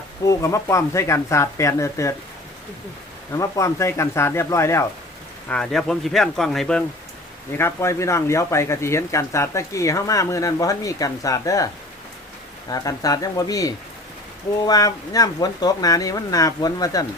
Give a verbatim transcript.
ปูกับมะป้อมใส่กันศาสตร์แปดเออเติร์ดแล้วมะป้อมใส่กันศาสตร์เรียบร้อยแล้วอ่าเดี๋ยวผมสิแผ่นกล้องให้เบิ้งนี่ครับปล่อยพี่น้องเลี้ยวไปก็จะเห็นกันศาสตร์ตะกี้เข้ามามือนั้นบ่ทันมีกันศาสตร์เด้ออ่ากันศาสตร์ยังบ่มีปูว่าย่ำฝนตกหนานี่มันหนาฝนว่าจั่น